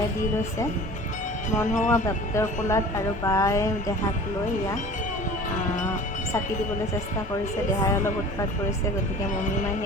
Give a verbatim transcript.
দি লৈছে মন হোৱা বেতৰ কোলাত আৰু বায়ে দেহাক লৈ ইয়াক চাকি দিবলৈ চেষ্টা কৰিছে। দেহাই অলপ উৎপাত কৰিছে, গতিকে মমী মাহী